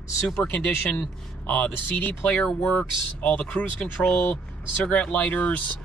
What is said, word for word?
super condition. Uh, the C D player works, all the cruise control, cigarette lighters,